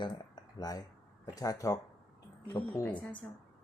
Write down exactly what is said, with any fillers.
อะไรประชาช็อกชมพู่ประชาช็อก